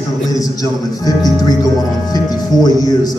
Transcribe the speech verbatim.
Ladies and gentlemen, fifty-three going on fifty-four years